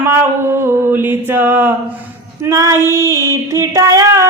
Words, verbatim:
माऊलीचं नाही फिटाया